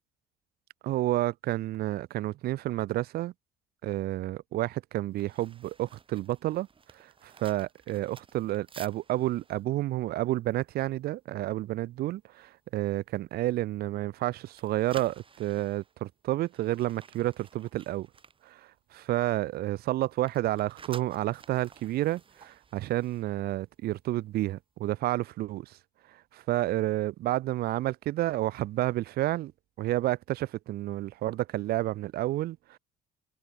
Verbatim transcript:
هو كان كانوا اتنين في المدرسة. آه، واحد كان بيحب أخت البطلة. فأخت ال- أبو أبو ال- أبوهم هو أبو البنات، يعني ده آه، أبو البنات دول. آه، كان قال إن ما ينفعش الصغيرة ت- ترتبط غير لما الكبيرة ترتبط الأول. فسلط واحد على أختهم على أختها الكبيرة عشان آه، يرتبط بيها، ودفع له فلوس. فبعد ما عمل كده هو حبها بالفعل، وهي بقى اكتشفت انه الحوار ده كان لعبة من الاول.